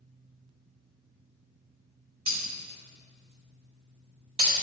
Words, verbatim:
(no speech)